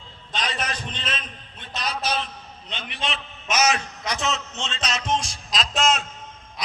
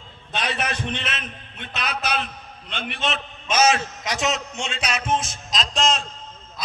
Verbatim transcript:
দায় দায় শুনিলেন মুই তার তার নিকট বা কাছত মোর এটা আটুস আবদার